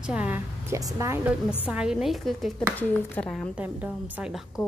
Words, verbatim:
chà chẹt đáy đôi mà sai đấy cứ cái cái chia càm tem đom sai đỏ cô